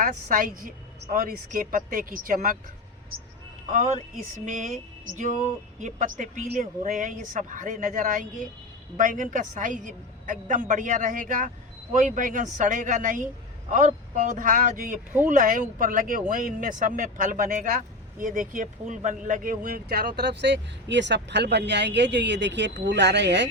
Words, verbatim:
Size और इसके पत्ते की चमक, और इसमें जो ये पत्ते पीले हो रहे हैं ये सब हरे नज़र आएंगे। बैंगन का साइज एकदम बढ़िया रहेगा, कोई बैंगन सड़ेगा नहीं। और पौधा जो ये फूल है ऊपर लगे हुए हैं इनमें सब में फल बनेगा। ये देखिए फूल बन लगे हुए हैं चारों तरफ से, ये सब फल बन जाएंगे। जो ये देखिए फूल आ रहे हैं